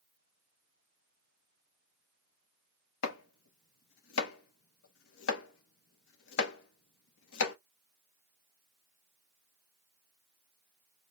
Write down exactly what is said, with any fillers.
(no speech)